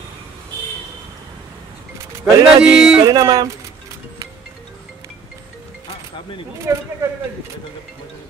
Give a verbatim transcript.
Kareena जी, Kareena ma'am.